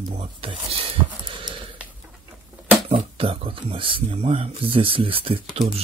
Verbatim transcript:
Вот так вот мы снимаем. Здесь листы тот же.